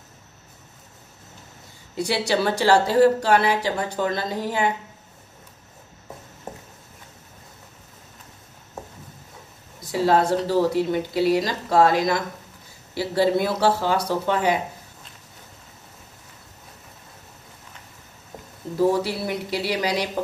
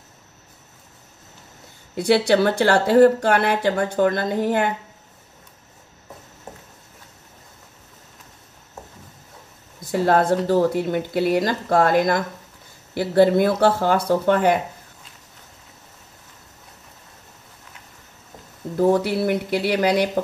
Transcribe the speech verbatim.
इसे चम्मच चलाते हुए पकाना है, चम्मच छोड़ना नहीं है। इसे लाजम दो तीन मिनट के लिए ना पका लेना। ये गर्मियों का खास तोहफा है। दो तीन मिनट के लिए मैंने